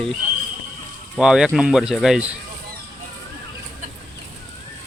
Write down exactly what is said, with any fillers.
વાવ એક નંબર છે ગાઈસ.